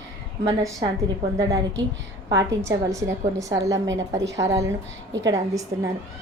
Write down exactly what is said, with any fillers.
మనశ్శాంతిని పొందడానికి పాటించవలసిన కొన్ని సరళమైన పరిహారాలను ఇక్కడ అందిస్తున్నాను.